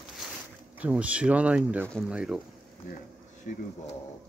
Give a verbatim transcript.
でも知らないんだよこんな色。ね、シルバー。